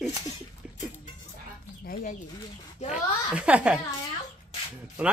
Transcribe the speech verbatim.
Để gia vị vô. Chưa? Nghe lời không?